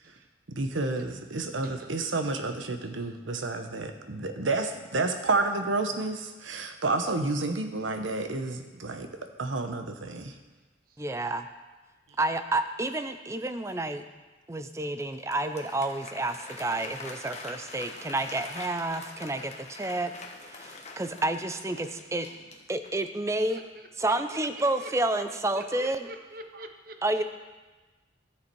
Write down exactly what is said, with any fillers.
because it's other, it's so much other shit to do besides that. That's that's part of the grossness, but also using people like that is like a whole nother thing. Yeah, I, I even even when I was dating, I would always ask the guy if it was our first date, can I get half? Can I get the tip? Because I just think it's it it it may some people feel insulted. Are you?